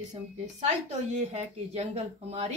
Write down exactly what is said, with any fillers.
किस्म के साइज तो ये है कि जंगल हमारी